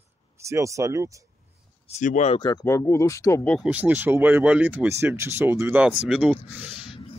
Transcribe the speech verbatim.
Всем салют. Снимаю как могу. Ну что, Бог услышал мои молитвы. семь часов двенадцать минут.